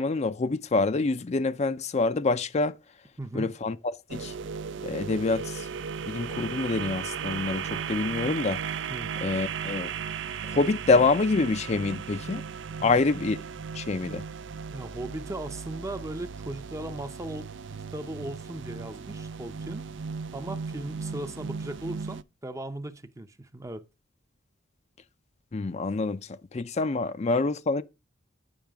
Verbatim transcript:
da Hobbit vardı, Yüzüklerin Efendisi vardı. Başka Hı böyle hı. fantastik e, edebiyat, bilim kurgu mu deniyor aslında bunların çok da bilmiyorum da. Hı. E, e, Hobbit devamı gibi bir şey miydi peki? Ayrı bir şey miydi? Ya Hobbit'i aslında böyle çocuklara masal ol- kitabı olsun diye yazmış Tolkien. Ama film sırasına bakacak olursan devamında çekilmiş bir film. Evet. Hmm, anladım. Sen- Peki sen Ma- Marvel falan